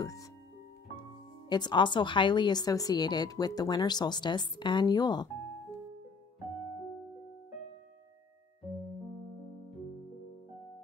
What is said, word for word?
It's also highly associated with the winter solstice and Yule.